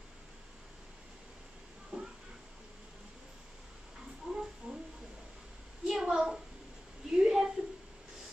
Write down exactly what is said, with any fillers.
Yeah, well, you have to